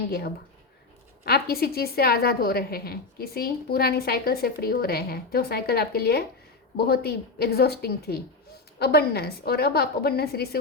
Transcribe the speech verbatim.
अब आप किसी चीज़ से आज़ाद हो रहे हैं, किसी पुरानी साइकिल से फ्री हो रहे हैं, जो साइकिल आपके लिए बहुत ही एग्जॉस्टिंग थी। अबंडेंस, और अब आप अबंडेंस रिसीव